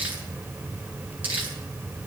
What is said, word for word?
(no speech)